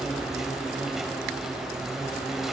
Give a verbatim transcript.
(no speech)